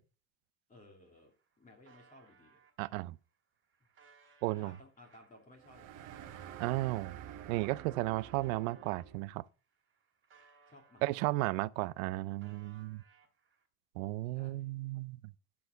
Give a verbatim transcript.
เออแมวก็ยังไม่ชอบอยู่ดีอะอ้าวโอนเอาต้องเอาตามตรงก็ไม่ชอบอยู่ดีอ้าวอย่างนี้ก็คือแสดงว่าชอบแมวมากกว่าใช่ไหมครับชอบหมาเอ้ยชอบหมามากกว่าอ่าโอ้ใช่